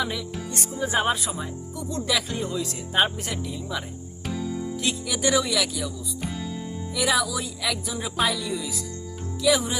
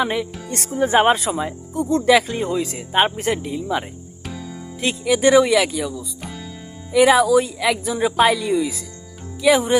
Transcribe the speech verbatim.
মানে স্কুলে যাওয়ার সময় কুকুর দেখলেই হয়েছে তার পিছে ঢিল মারে, ঠিক এদেরও একই অবস্থা। এরা ওই একজনের পাইলি হয়েছে, কে হুরে